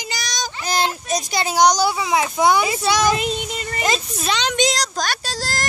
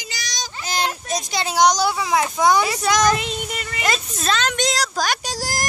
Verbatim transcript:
now, and it's getting all over my phone. It's so raining, raining. It's zombie apocalypse.